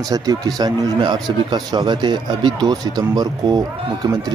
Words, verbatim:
साथियों, किसान न्यूज़ में आप सभी का स्वागत है। अभी दो सितंबर को मुख्यमंत्री